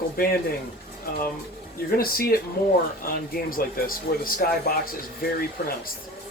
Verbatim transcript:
banding, um, you're going to see it more on games like this, where the skybox is very pronounced.